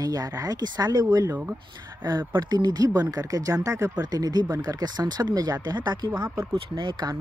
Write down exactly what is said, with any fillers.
नहीं आ रहा है कि साले वो लोग प्रतिनिधि बन करके, जनता के प्रतिनिधि बन करके संसद में जाते हैं ताकि वहाँ पर कुछ नए कानून